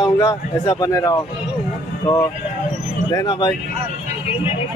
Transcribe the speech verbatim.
ऐसा बने रहो तो लेना भाई।